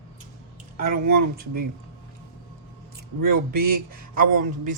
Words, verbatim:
I don't want them to be real big. I want them to be